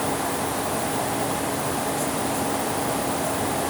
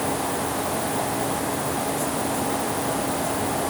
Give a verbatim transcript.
(no speech)